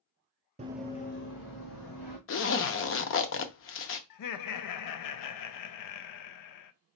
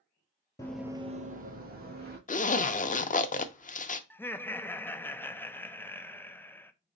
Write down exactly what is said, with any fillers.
(no speech)